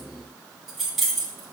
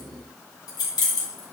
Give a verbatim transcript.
(no speech)